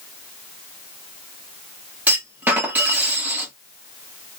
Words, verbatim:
(no speech)